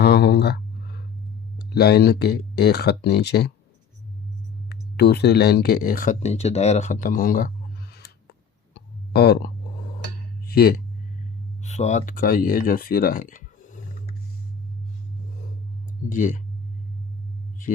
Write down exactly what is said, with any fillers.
होगा लाइन के एक ख़त नीचे, दूसरी लाइन के एक ख़त नीचे दायरा ख़त्म होगा और ये स्वाद का ये जो सिरा है ये